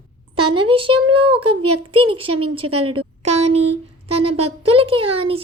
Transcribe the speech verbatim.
తన విషయంలో ఒక వ్యక్తిని క్షమించగలడు, కానీ తన భక్తులకి హాని